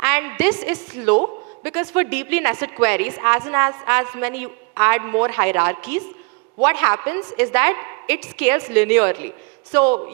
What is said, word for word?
And this is slow because for deeply nested queries, as and as, as when you add more hierarchies, what happens is that it scales linearly. So